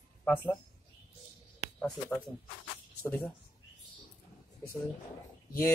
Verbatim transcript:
पास ला पास ला पास ला इसको दिखा, इसको ये